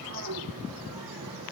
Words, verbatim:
(no speech)